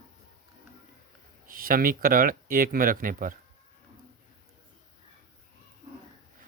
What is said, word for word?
समीकरण एक में रखने पर